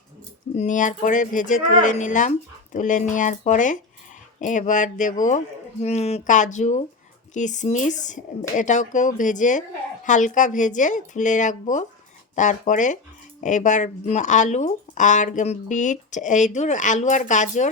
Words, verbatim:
নেওয়ার পরে ভেজে তুলে নিলাম। তুলে নেওয়ার পরে এবার দেব কাজু কিশমিশ, এটাকেও ভেজে হালকা ভেজে তুলে রাখবো। তারপরে এবার আলু আর বিট এই দূর আলু আর গাজর